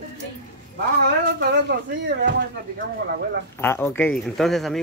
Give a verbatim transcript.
Vamos a ver otra vez así y veamos y platicamos con la abuela. Ah, ok. Entonces, amigos.